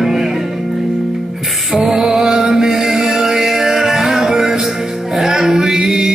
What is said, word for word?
Four million hours that we